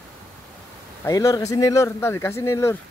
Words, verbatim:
Ayo Lur, kesini Lur, ntar dikasih nih Lur.